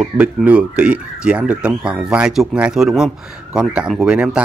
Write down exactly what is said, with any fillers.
một bịch nửa kỹ chỉ ăn được tầm khoảng vài chục ngày thôi đúng không? Còn cám của bên em ta